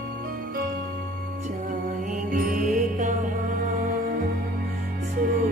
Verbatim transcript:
जाएंगे कहाँ।